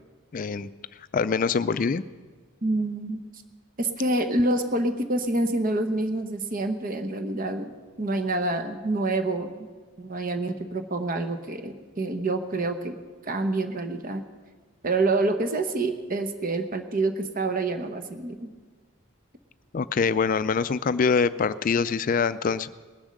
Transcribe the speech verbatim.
en, al menos en Bolivia. Mm, Es que los políticos siguen siendo los mismos de siempre. En realidad no hay nada nuevo, no hay alguien que proponga algo que, que yo creo que cambie en realidad. Pero lo, lo que sé sí es que el partido que está ahora ya no va a seguir. Ok, bueno, al menos un cambio de partido sí se da entonces.